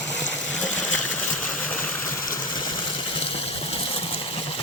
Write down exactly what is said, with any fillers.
(no speech)